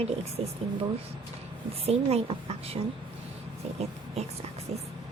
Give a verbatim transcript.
They exist in both the same line of action, say at x-axis